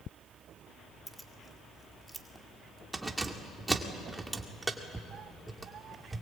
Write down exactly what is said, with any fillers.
(no speech)